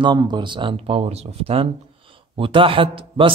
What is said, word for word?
numbers and powers of ten. وتحت بس